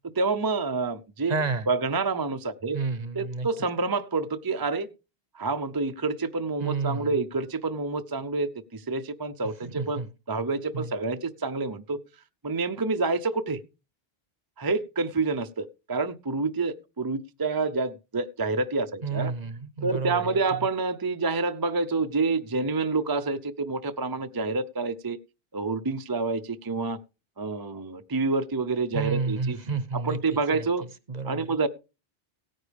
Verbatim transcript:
तर तेव्हा मग अ, जे हां. बघणारा माणूस आहे, हं, ते हं. तो नक्कीच. संभ्रमात पडतो, की अरे, हा म्हणतो इकडचे पण मोमोज चांगले, हं. इकडचे पण मोमोज चांगले आहेत. तिसऱ्याचे पण, चौथ्याचे पण, दहाव्याचे पण नाही. सगळ्याचेच चांगले म्हणतो. मग नेमकं मी जायचं कुठे? हे एक कन्फ्युजन असतं. कारण पूर्वीचे पूर्वीच्या ज्या ज जाहिराती असायच्या, हं, हं. तर बरोबर आहे त्यामध्ये अगदी. आपण अ, ती जाहिरात बघायचो. जे जेन्युइन लोकं असायचे ते मोठ्या प्रमाणात जाहिरात करायचे, होर्डिंग्ज लावायचे किंवा अ, टीव्हीवरती वगैरे जाहिरात हं. यायची. आपण ते नक्कीच, बघायचो नक्कीच. आणि बरोबर आहे. मग